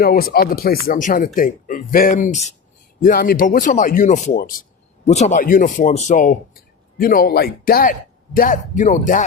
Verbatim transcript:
You know, what's other places? I'm trying to think. Vims, you know what I mean? But we're talking about uniforms. We're talking about uniforms. So, you know, like that, that, you know, that.